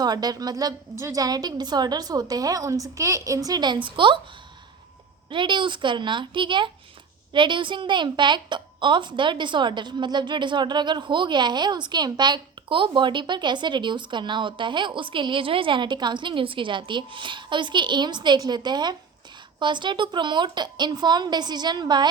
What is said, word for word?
Disorder मतलब जो genetic disorders होते हैं उनके इंसिडेंस को रिड्यूस करना, ठीक है। Reducing the impact of the disorder, मतलब जो डिसऑर्डर अगर हो गया है उसके इम्पैक्ट को बॉडी पर कैसे रिड्यूस करना होता है, उसके लिए जो है जेनेटिक काउंसलिंग यूज़ की जाती है। अब इसके एम्स देख लेते हैं। फर्स्ट है to promote informed decision by